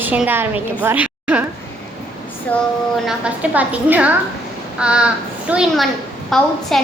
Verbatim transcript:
விஷயம் தான் ஆரம்பிக்க போகிறேன். ஸோ நான் ஃபஸ்ட்டு பார்த்தீங்கன்னா டூ இன் ஒன் பவுச்